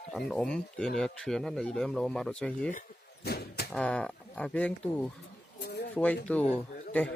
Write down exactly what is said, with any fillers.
an om te ne thian na nei lem lo ma ro che hi a a veng tu suai tu te